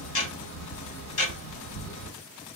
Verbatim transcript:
(no speech)